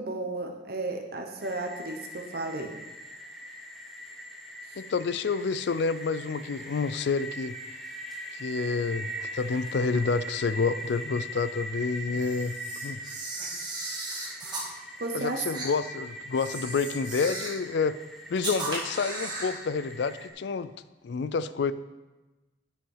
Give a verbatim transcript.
boa é, essa atriz que eu falei. Então, deixa eu ver se eu lembro mais uma, que, uma série que, que, é, que tá dentro da realidade que você deve gostar também. É... Você Mas já que você gosta, gosta do Breaking Bad, é, Prison Break saiu um pouco da realidade, que tinha muitas coisas